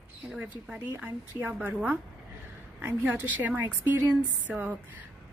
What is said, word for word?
Hello everybody, I'm Priya Barua. I'm here to share my experience uh,